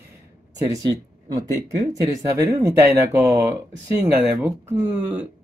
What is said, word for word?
チェルシー持っていくチェルシー食べるみたいな、こう、シーンがね、僕